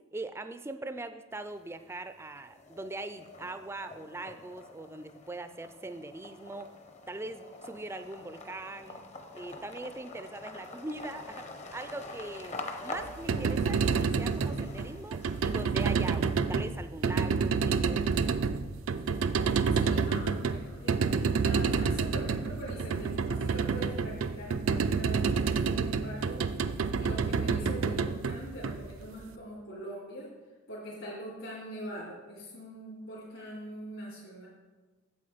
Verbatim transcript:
Eh, a mí siempre me ha gustado viajar a donde hay agua o lagos o donde se pueda hacer senderismo, tal vez subir a algún volcán. Eh, también estoy interesada en la comida, algo que más me interesa es que sea como senderismo y donde haya agua, tal vez algún lago. Porque está el volcán Nevado, es un volcán nacional.